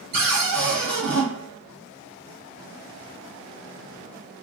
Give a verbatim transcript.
(no speech)